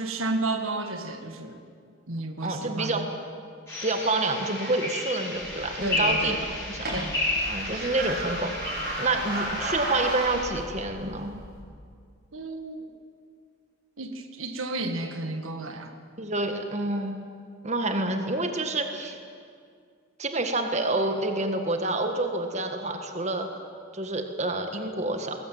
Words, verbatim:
山包包这些就是你不喜欢、哦、就比较比较高粱，就不会有树的那种，对吧？对高地嘛，嗯，嗯，就是那种风格。那你去的话，一般要几天呢？嗯，一一周以内肯定够了呀。一周以内，嗯，那还蛮，因为就是基本上北欧那边的国家，欧洲国家的话，除了就是呃英国小。